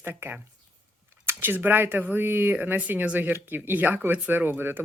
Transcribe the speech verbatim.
таке. Чи збираєте ви насіння з огірків? І як ви це робите?